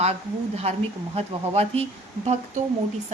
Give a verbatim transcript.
આગવું ધાર્મિક મહત્વ હોવાથી ભક્તો મોટી